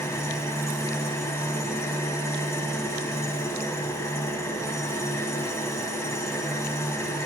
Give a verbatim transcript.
(no speech)